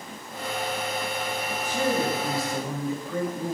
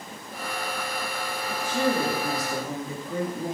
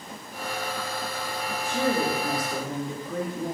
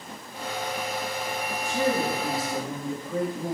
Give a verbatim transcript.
Surely it must have been a great